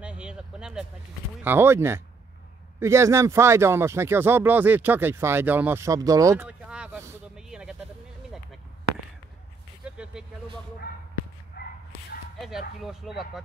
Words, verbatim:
Nehéz, akkor nem lesz neki új. Há, hogyne? Ugye ez nem fájdalmas neki, az abla azért csak egy fájdalmasabb dolog. Hát, hogyha ágaskodom, meg ilyeneket, tehát minek neki? És ötöszékkel lovaglom ezer kilós lovakat.